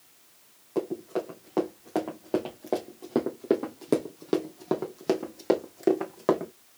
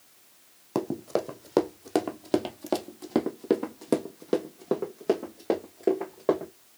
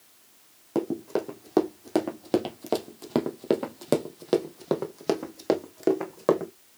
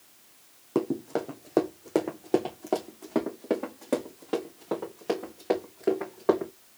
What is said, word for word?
(no speech)